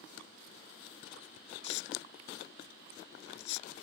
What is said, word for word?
(no speech)